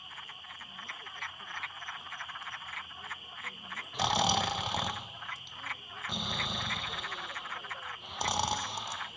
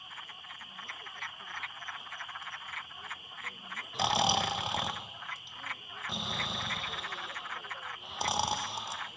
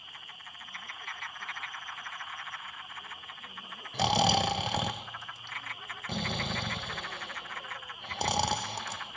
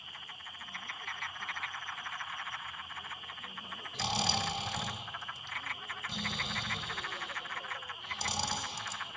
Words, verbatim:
(no speech)